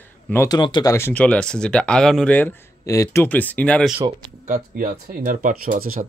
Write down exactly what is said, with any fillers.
নতুনত্ব কালেকশন চলে আসছে, যেটা আগানুরের টু পিস ইনারের শো কাজ ইয়ে আছে, ইনার পার্ট শো আছে সাথে।